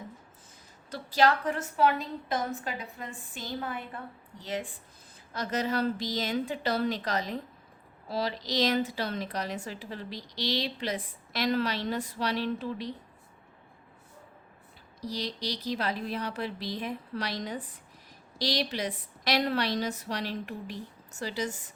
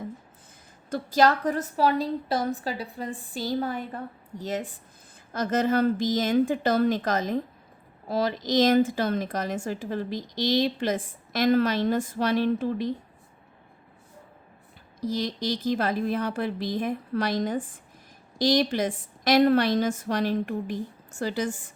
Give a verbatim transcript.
तो क्या corresponding terms का डिफरेंस सेम आएगा? यस। अगर हम बी एंथ टर्म निकालें और ए एंथ टर्म निकालें, so it will be A plus N minus one into D. ये ए की वैल्यू यहाँ पर बी है, minus A plus N minus one into D. So it is